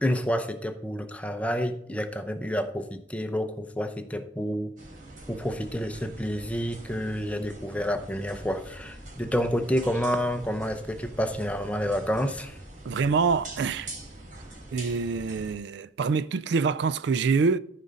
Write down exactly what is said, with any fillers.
Une fois, c'était pour le travail. J'ai quand même eu à profiter. L'autre fois, c'était pour, pour profiter de ce plaisir que j'ai découvert la première fois. De ton côté, comment, comment est-ce que tu passes généralement les vacances? Vraiment, euh, parmi toutes les vacances que j'ai eues,